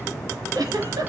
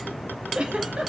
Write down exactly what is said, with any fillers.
(no speech)